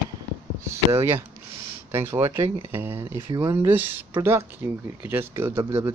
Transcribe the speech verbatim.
So yeah, thanks for watching, and if you want this product, you could just go w w w